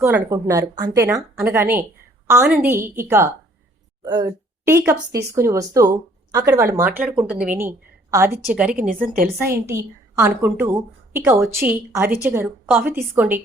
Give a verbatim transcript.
తీసుకోవాలనుకుంటున్నారు అంతేనా అనగానే ఆనంది ఇక టీ కప్స్ తీసుకుని వస్తూ అక్కడ వాళ్ళు మాట్లాడుకుంటుంది విని ఆదిత్య గారికి నిజం తెలుసా ఏంటి అనుకుంటూ ఇక వచ్చి ఆదిత్య గారు కాఫీ తీసుకోండి